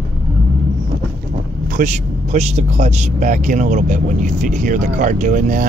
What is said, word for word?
push push the clutch back in a little bit when you hear the car doing that.